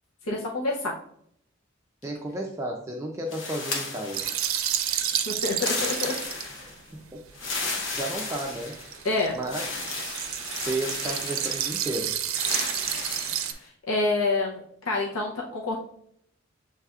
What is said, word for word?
Seria só conversar. Tem que conversar, você não quer estar sozinho em casa. Já não tá, né? É. Mas você ia ficar conversando o dia inteiro. É, cara, então tá, concordo.